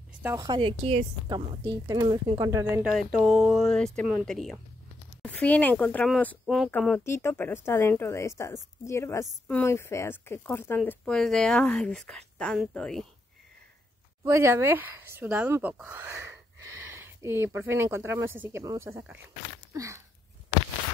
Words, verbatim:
Esta hoja de aquí es camote. Tenemos que encontrar dentro de todo este monterío. Al fin encontramos un camotito, pero está dentro de estas hierbas muy feas que cortan después de ay, buscar tanto y pues ya haber sudado un poco. Y por fin encontramos, así que vamos a sacarlo.